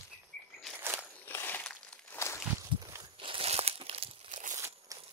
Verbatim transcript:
(no speech)